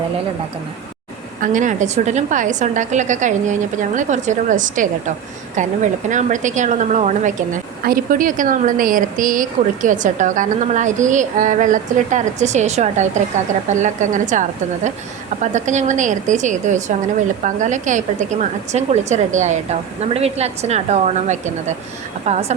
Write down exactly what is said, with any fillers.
ഇലയിലുണ്ടാക്കുന്നത്. അങ്ങനെ അടച്ചുടലും പായസം ഉണ്ടാക്കലൊക്കെ കഴിഞ്ഞ് കഴിഞ്ഞപ്പോൾ ഞങ്ങൾ കുറച്ചൊരു റെസ്റ്റ് ചെയ്ത് കേട്ടോ. കാരണം വെളുപ്പിനാകുമ്പോഴത്തേക്കാണല്ലോ നമ്മൾ ഓണം വയ്ക്കുന്നത്. അരിപ്പൊടിയൊക്കെ നമ്മൾ നേരത്തെ കുറുക്കി വെച്ചിട്ടോ. കാരണം നമ്മൾ അരി വെള്ളത്തിലിട്ട് അരച്ച ശേഷമാട്ടോ ഈ തൃക്കാക്കരപ്പല്ലൊക്കെ അങ്ങനെ ചാർത്തുന്നത്. അപ്പോൾ അതൊക്കെ ഞങ്ങൾ നേരത്തെ ചെയ്ത് വെച്ചു. അങ്ങനെ വെളുപ്പാങ്കാലമൊക്കെ ആയപ്പോഴത്തേക്കും അച്ഛൻ കുളിച്ച് റെഡി ആയിട്ടോ. നമ്മുടെ വീട്ടിൽ അച്ഛനാട്ടോ ഓണം വയ്ക്കുന്നത്. അപ്പോൾ ആ